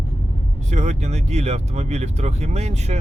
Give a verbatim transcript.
Сьогодні неділя, автомобілів трохи менше.